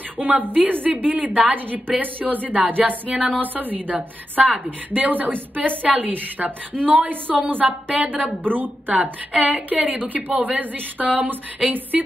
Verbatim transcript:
uma visibilidade de preciosidade. Assim é na nossa vida, sabe? Deus é o especialista. Nós somos a pedra bruta. É, querido, que por vezes estamos em situações